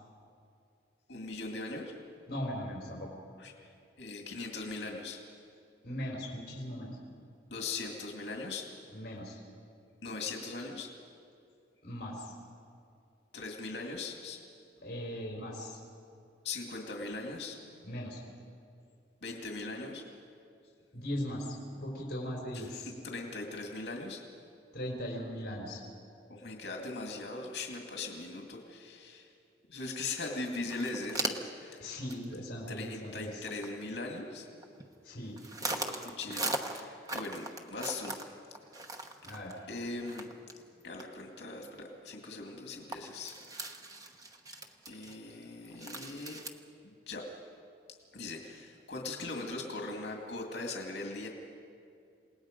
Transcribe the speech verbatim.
¿Un millón de años? No, menos, menos tampoco. Eh, ¿quinientos mil años? Menos, muchísimo menos. ¿doscientos mil años? Menos. ¿novecientos años? Más. ¿tres mil años? Eh, más. ¿cincuenta mil años? Menos. ¿veinte mil años? diez más, un poquito más de diez. ¿treinta y tres mil años? treinta y un mil años. Oh, me queda demasiado. Uy, me pasé un minuto. Eso es que sea difícil ese. Sí, exacto. ¿treinta y tres mil años? Sí. Muchísimo. Bueno, vas tú. A ver. Eh, a la cuenta, espera, cinco segundos y empiezas. Y ya. Dice, ¿cuántos kilómetros corre una gota de sangre al día?